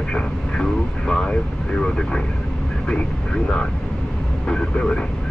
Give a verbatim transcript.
two five zero degrees. Speed three knots. Visibility